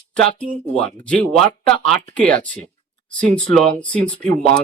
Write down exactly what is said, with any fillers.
স্টাকিং work, যে ওয়ার্কটা আটকে আছে since long since few month